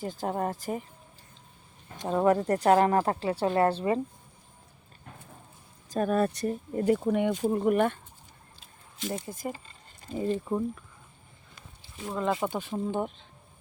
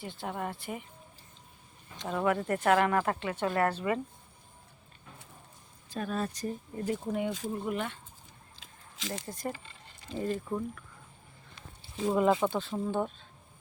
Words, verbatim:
চারা আছে, কারো বাড়িতে চারা না থাকলে চলে আসবেন। চারা আছে, এ দেখুন এই ফুলগুলা দেখেছেন, এই দেখুন ফুলগুলা কত সুন্দর।